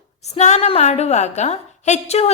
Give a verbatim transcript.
ಸ್ನಾನ ಮಾಡುವಾಗ ಹೆಚ್ಚು